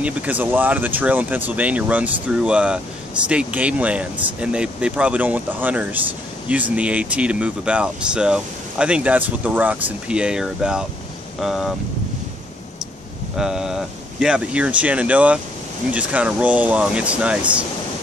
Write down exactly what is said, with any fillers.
Because a lot of the trail in Pennsylvania runs through uh, state game lands, and they, they probably don't want the hunters using the AT to move about. So I think that's what the rocks in P A are about. Um, uh, yeah, but here in Shenandoah, you can just kind of roll along. It's nice.